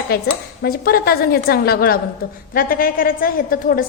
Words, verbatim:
टाकायचं म्हणजे परत अजून हे चांगला गोळा बनतो. तर आता काय करायचं, हे तर थोडंसं